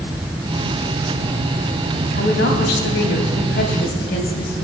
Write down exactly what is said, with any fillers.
I would not wish the reader to be prejudiced against this